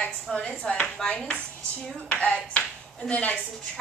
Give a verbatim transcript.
exponent, so I have minus two x, and then I subtract